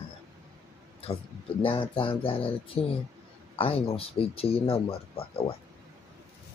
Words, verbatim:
Because nine times out of ten, I ain't going to speak to you no motherfucker way.